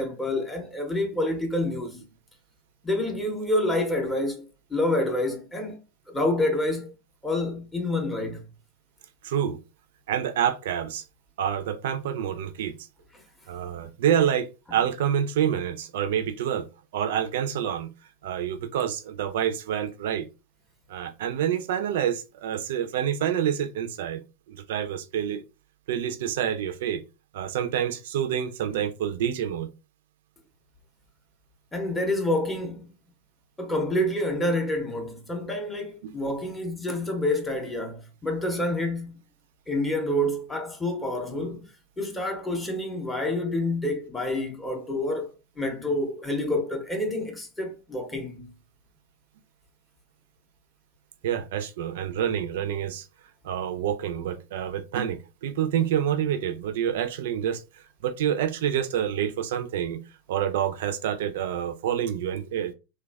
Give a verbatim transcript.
example, and every political news. They will give your life advice, love advice, and route advice all in one ride. True. And the app cabs are the pampered modern kids. Uh, they are like, I'll come in three minutes or maybe twelve, or I'll cancel on uh, you because the vibes went right. Uh, and when you finalize, uh, si- when you finally sit inside, the driver's play- playlist decide your fate. Uh, sometimes soothing, sometimes full D J mode. And there is walking, a completely underrated mode. Sometimes like walking is just the best idea, but the sun hits Indian roads are so powerful. You start questioning why you didn't take bike, auto, or metro, helicopter, anything except walking. Yeah, Ashbro. And running. Running is uh, walking, but uh, with panic. People think you're motivated, but you're actually just, but you're actually just uh, late for something, or a dog has started uh, following you and uh,